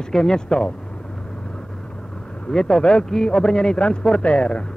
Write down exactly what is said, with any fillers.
Město. Je to velký obrněný transportér.